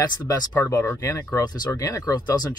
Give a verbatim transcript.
That's the best part about organic growth, is organic growth doesn't